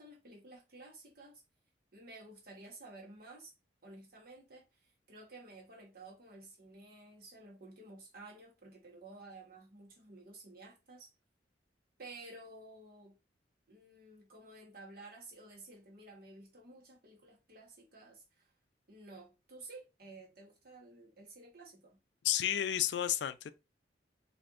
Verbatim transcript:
las películas clásicas. Me gustaría saber más, honestamente. Creo que me he conectado con el cine eso en los últimos años porque tengo además muchos amigos cineastas, pero mm, como de entablar así o decirte, mira, me he visto muchas películas clásicas, no. ¿Tú sí? Eh, ¿te gusta el, el cine clásico? Sí, he visto bastante.